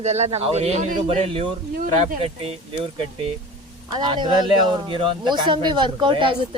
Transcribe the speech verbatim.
ಅವ್ರು ಏನಿದ್ರು ಬರೀ ಲಿವರ್ ಕ್ರಾಪ್ ಕಟ್ಟಿ ಲಿವರ್ ಕಟ್ಟಿ ಅದರಲ್ಲೇ ಅವ್ರಿಗೆ ಇರುವಂತ ಮೂಸಂಬಿ ವರ್ಕೌಟ್ ಆಗುತ್ತೆ.